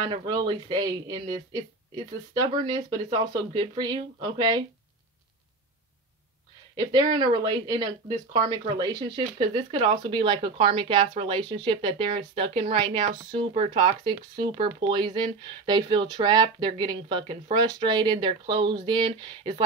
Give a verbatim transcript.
Trying to really say in this, it's it's a stubbornness, but it's also good for you, okay? If they're in a relate in a this karmic relationship, because this could also be like a karmic ass relationship that they're stuck in right now, super toxic, super poison. They feel trapped. They're getting fucking frustrated. They're closed in. It's like